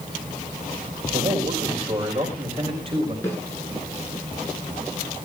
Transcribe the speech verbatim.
Gewoon wordt gescoord op met hem in de tuba.